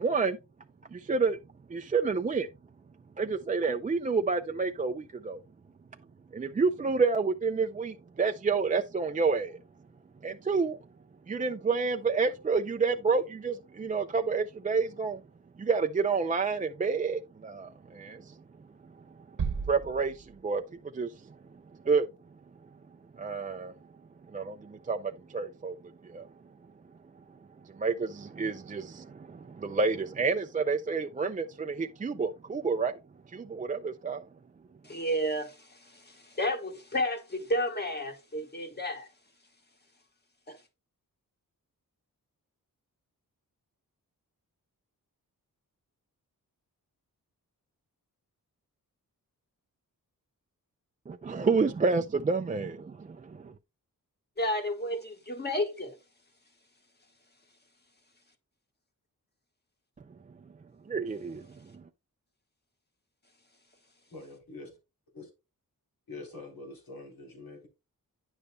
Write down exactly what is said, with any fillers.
one, you should have you shouldn't have went. Let's just say that. We knew about Jamaica a week ago. And if you flew there within this week, that's your that's on your ass. And two, you didn't plan for extra, you that broke, you just, you know, a couple extra days gonna you gotta get online and beg. Nah, man. It's preparation, boy. People just uh, uh you know, don't get me talking about them church folk, but yeah. Jamaica is just the latest. And it's uh, they say remnants finna hit Cuba. Cuba, right? Cuba, whatever it's called. Yeah. That was Pastor Dumbass that did that. Who is Pastor Dumbass? The guy that went to Jamaica. You're an idiot. But yes, yes, yes, talking about the storms in Jamaica.